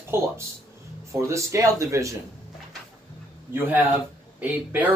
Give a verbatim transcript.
pull-ups. For the scale division, you have a bare